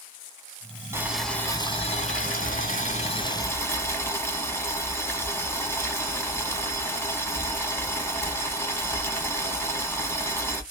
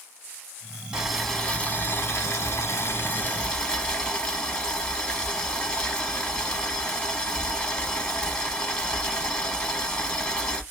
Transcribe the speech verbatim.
(no speech)